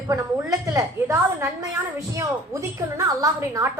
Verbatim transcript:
இப்ப நம்ம உள்ளத்துல ஏதாவது நன்மையான விஷயம் உதிக்கணும்னா அல்லாஹ்வுடைய நாட்டம்